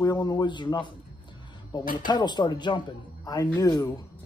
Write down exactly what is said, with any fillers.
squealing noises or nothing. But when the pedal started jumping, I knew